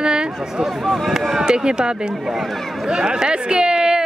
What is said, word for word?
Pěkně pábin. Hezky!